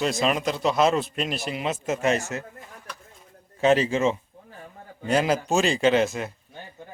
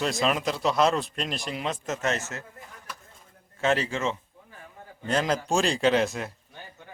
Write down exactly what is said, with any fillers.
તો સણતર તો સારું ફિનિશિંગ મસ્ત થાય છે. કારીગરો મહેનત પૂરી કરે છે.